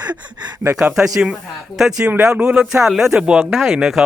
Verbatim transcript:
นะครับถ้าชิมถ้าชิมแล้วรู้รสชาติแล้วจะบอกได้นะครับ